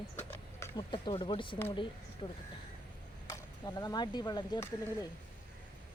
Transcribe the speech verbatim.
മുട്ടത്തോട് പൊടിച്ചതും കൂടി ഇട്ട് കൊടുക്കട്ടെ. കാരണം നമ്മൾ അടിവെള്ളം ചേർത്തില്ലെങ്കിലേ